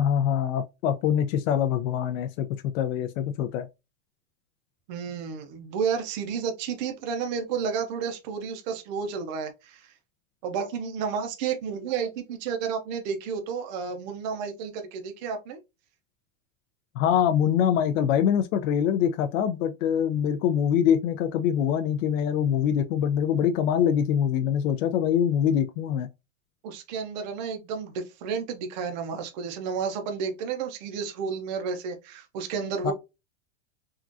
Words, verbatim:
हाँ हाँ, अप- अपुन्य सावा भगवान ऐसा कुछ होता है भाई, ऐसा कुछ होता है। हम्म वो यार सीरीज अच्छी थी, पर है ना मेरे को लगा थोड़ा स्टोरी उसका स्लो चल रहा है। और बाकी नमाज की एक मूवी आई थी पीछे, अगर आपने देखी हो तो, अ, मुन्ना माइकल करके, देखी है आपने? हाँ मुन्ना माइकल भाई, मैंने उसका ट्रेलर देखा था बट मेरे को मूवी देखने का कभी हुआ नहीं कि मैं यार वो मूवी देखूं, बट मेरे को बड़ी कमाल लगी थी मूवी, मैंने सोचा था भाई वो मूवी देखूंगा मैं। उसके अंदर है ना एकदम डिफरेंट दिखा है नमाज को, जैसे नमाज अपन देखते हैं ना एकदम सीरियस रोल में, और वैसे उसके अंदर वो हाँ